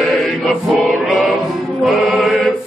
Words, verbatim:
Forum.